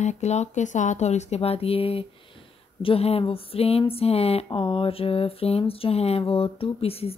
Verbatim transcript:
Clock के साथ। और इसके बाद ये जो हैं वो फ्रेम्स हैं और फ्रेम्स जो हैं वो टू पीसीस